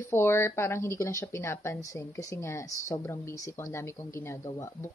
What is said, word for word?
Before, parang hindi ko lang siya pinapansin kasi nga sobrang busy ko, ang dami kong ginagawa.